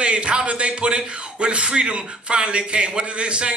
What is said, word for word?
How did they put it when freedom finally came? What did they say?